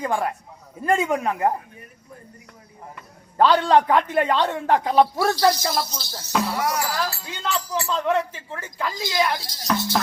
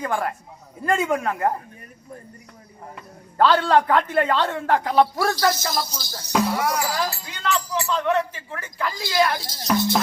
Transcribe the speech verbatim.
வர்ற என்னடி பண்ணாங்க யாருல்லா காட்டில யாரு இருந்தா கள்ள புருஷன் கள்ள புருஷன் வீணா போமா விரத்தி குடி கல்லியே அடி